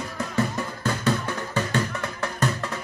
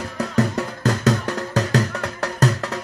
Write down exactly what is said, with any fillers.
(no speech)